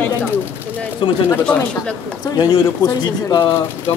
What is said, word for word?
So macam mana betul? Yang you ada post video